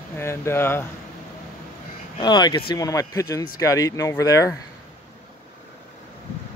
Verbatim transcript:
And uh, oh, I can see one of my pigeons got eaten over there.